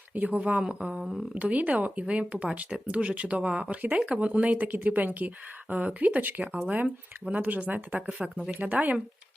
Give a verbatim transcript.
його вам до відео, і ви побачите. Дуже чудова орхідейка, у неї такі дрібенькі квіточки, але вона дуже, знаєте, так ефектно виглядає.